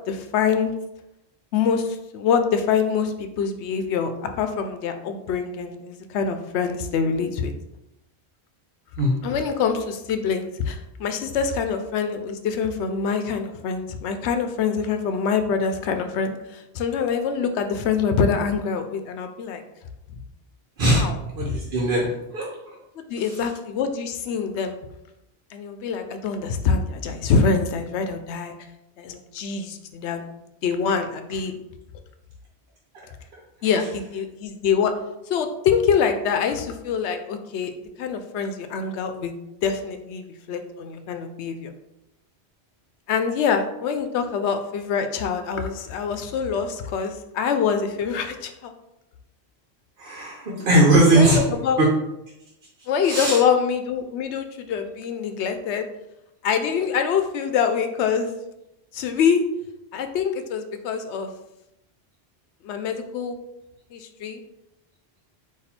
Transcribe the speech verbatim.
defines most what defines most people's behavior apart from their upbringing is the kind of friends they relate with. And when it comes to siblings, my sister's kind of friend is different from my kind of friends. My kind of friends is different from my brother's kind of friend. Sometimes I even look at the friends my brother hangs out with and I'll be like, wow, What is in them? what do you exactly what do you see in them? And you'll be like, I don't understand. They're just friends, that ride or die. There's G's, that they want, I be yeah, he, he- he's day one. So thinking like that, I used to feel like okay, the kind of friends you hang out with definitely reflect on your kind of behavior. And yeah, when you talk about favorite child, I was I was so lost because I was a favorite child. I When you talk about wasn't. when you talk about middle middle children being neglected, I didn't I don't feel that way because to me, I think it was because of my medical history.